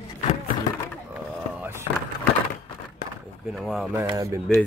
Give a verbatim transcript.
Oh shit. It's been a while, man. I've been busy.